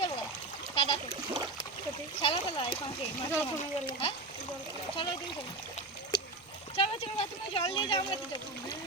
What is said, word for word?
চলো চলো চলো চলো জল দিয়ে যাও।